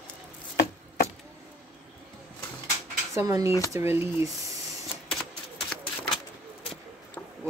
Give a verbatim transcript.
Someone needs to release